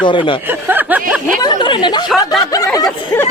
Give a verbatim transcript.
করে না।